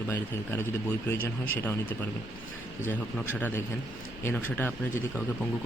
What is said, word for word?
বাইরে থেকে কারো যদি বই প্রয়োজন হয় সেটাও নিতে পারবে। তো যাই হোক, নকশাটা দেখেন। এই নকশাটা আপনি যদি কাউকে পঙ্গু